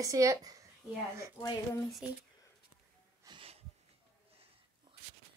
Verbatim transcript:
See it? Yeah, wait, let me see.